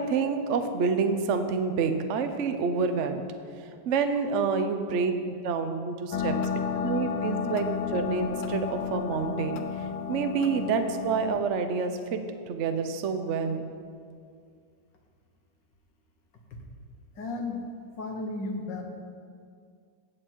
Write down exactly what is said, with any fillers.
think of building something big, I feel overwhelmed. When uh, you break it down into steps, it really feels like a journey instead of a mountain. Maybe that's why our ideas fit together so well. And finally, you